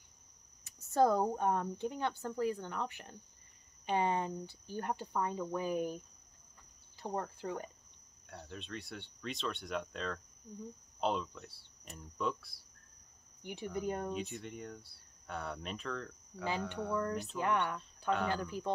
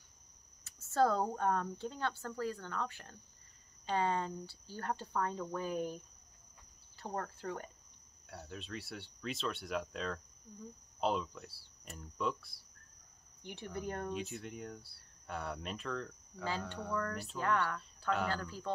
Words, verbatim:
So, um, giving up simply isn't an option, and you have to find a way to work through it. Yeah, there's resources out there mm-hmm. all over the place, in books, YouTube videos, um, YouTube videos, uh, mentor, mentors, uh, mentors, yeah, talking um, to other people.